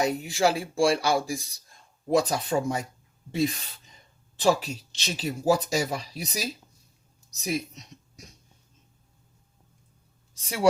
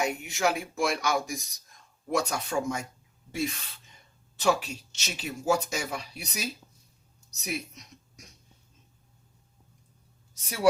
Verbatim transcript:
I usually boil out this water from my beef, turkey, chicken, whatever. You see? See? See what?